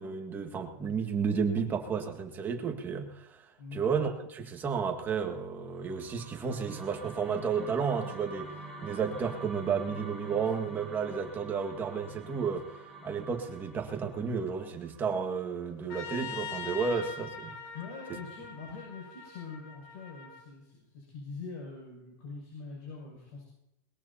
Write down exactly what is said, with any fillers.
une deux enfin, limite une deuxième vie parfois à certaines séries et tout et puis, heu, puis Mmh. ouais, non, Netflix c'est ça, hein. Après, heu et aussi ce qu'ils font, c'est ils sont vachement formateurs de talent, hein. Tu vois des des acteurs comme, bah, Millie Bobby Brown ou même là les acteurs de Outer Banks et tout, heu, à l'époque c'était des parfaits inconnus et aujourd'hui c'est des stars, heu, de la télé, tu vois? Enfin de ouais, c'est ça, Ouais, c'est c'est bien sûr. Mais après, Netflix, heu, en tout cas, heu, c'est c'est c'est ce qu'il disait, heu, le community manager, heu, France